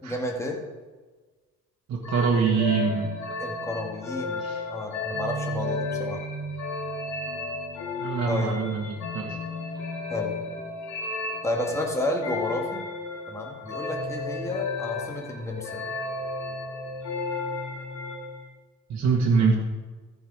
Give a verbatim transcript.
جامعة ايه؟ القرويين. القرويين. اه انا ما اعرفش الموضوع ده بصراحة. يلا يا عم طيب، معلومة دي يلا. حلو. طيب اسألك سؤال جغرافي. تمام، بيقول لك ايه هي عاصمة النمسا؟ عاصمة النمسا.